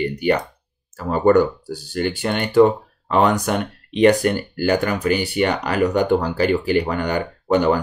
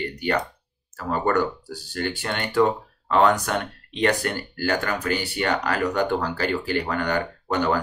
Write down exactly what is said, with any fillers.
identidad. ¿Estamos de acuerdo? Entonces seleccionan esto, avanzan y hacen la transferencia a los datos bancarios que les van a dar cuando avancen.